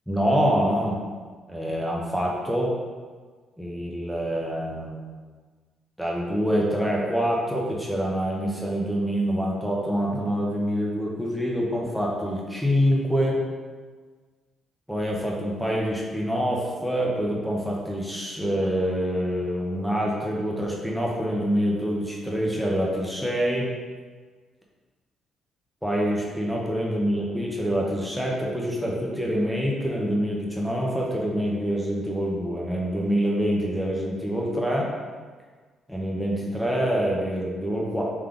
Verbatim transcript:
No, no, eh, han fatto il, eh, dal due, tre, quattro che c'erano a inizio anni duemila, novantotto, novantanove, duemiladue, così, dopo hanno fatto il cinque, poi hanno fatto un paio di spin-off, poi dopo hanno fatto il, s- eh, un altro due o tre spin-off, poi nel duemiladodici tredici è arrivato il sei, paio di spin-off, poi nel duemilaquindici è arrivato il sette, poi ci sono stati tutti i remake, nel duemiladiciannove hanno fatto il remake di Resident Evil due, nel duemilaventi di Resident Evil tre e nel ventitré di Resident Evil quattro.